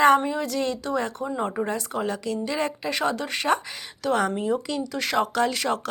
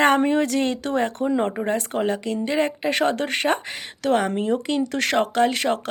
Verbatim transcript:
আমিও যেহেতু এখন নটরাজ কলাকেন্দ্রের একটা সদস্যা, তো আমিও কিন্তু সকাল সকাল